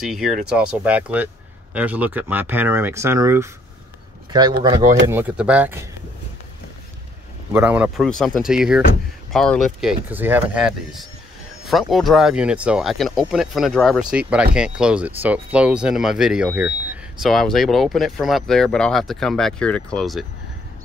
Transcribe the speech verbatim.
See here, it's also backlit. There's a look at my panoramic sunroof. Okay, we're going to go ahead and look at the back. But I want to prove something to you here. Power lift gate, because we haven't had these. Front wheel drive units though, I can open it from the driver's seat, but I can't close it. So it flows into my video here. So I was able to open it from up there, but I'll have to come back here to close it.